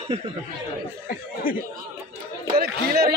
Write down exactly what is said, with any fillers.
अरे खीले